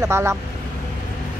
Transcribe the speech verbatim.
là ba mươi lăm.